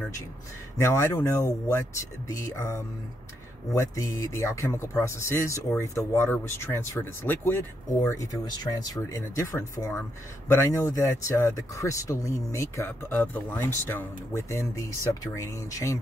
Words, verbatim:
energy. Now, I don't know what the um, what the the alchemical process is, or if the water was transferred as liquid, or if it was transferred in a different form, but I know that uh, the crystalline makeup of the limestone within the subterranean chamber